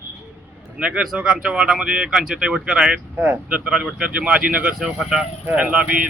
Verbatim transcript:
नगरसेवक आमच्या वार्डामध्ये कांचनताई वटकर आहेत, दत्तराज वटकर जे माजी नगरसेवक होता त्यांना बी